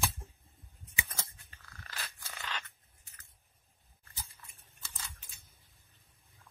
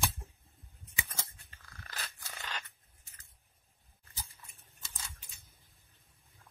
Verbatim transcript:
(no speech)